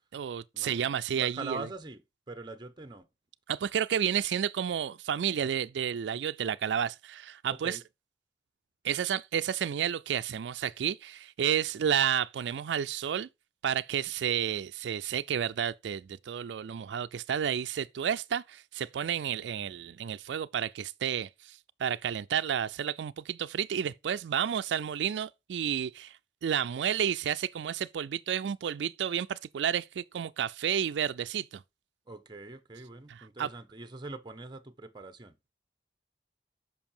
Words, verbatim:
o se La, llama así la allí. El... calabaza sí, pero el ayote no. Ah, pues creo que viene siendo como familia de, del ayote, la calabaza. Ah, Ok, pues esa, sa- esa semilla lo que hacemos aquí es la ponemos al sol para que se, se seque, ¿verdad? De, de todo lo, lo mojado que está. De ahí se tuesta, se pone en el, en el, en el fuego para que esté, para calentarla, hacerla como un poquito frita. Y después vamos al molino y la muele y se hace como ese polvito. Es un polvito bien particular, es que como café y verdecito. ok, ok, bueno, qué Ah, interesante. Y eso se lo pones a tu preparación.